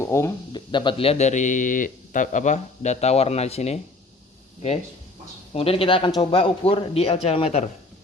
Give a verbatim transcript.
Om dapat lihat dari apa data warna di sini. Oke. Kemudian kita akan coba ukur di L C meter.